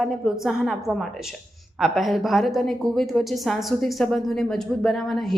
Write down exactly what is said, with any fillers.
અને પ્રોત્સાહન આપવા માટે છે. આ પહેલ ભારત અને કુવૈત વચ્ચે સાંસ્કૃતિક સંબંધોને મજબૂત બનાવવાના